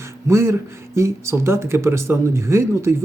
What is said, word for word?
мир, і солдатики перестануть гинути.